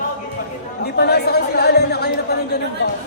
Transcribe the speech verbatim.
Hindi pa nasakay sila Alena, kanina pa nandiyan yung bus.